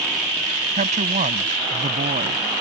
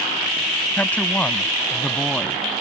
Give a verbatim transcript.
Chapter one. The Boy.